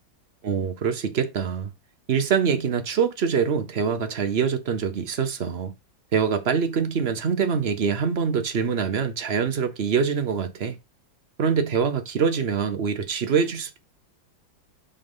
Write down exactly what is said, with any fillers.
어, 그럴 수 있겠다. 일상 얘기나 추억 주제로 대화가 잘 이어졌던 적이 있었어. 대화가 빨리 끊기면 상대방 얘기에 한 번 더 질문하면 자연스럽게 이어지는 것 같아. 그런데 대화가 길어지면 오히려 지루해질 수도.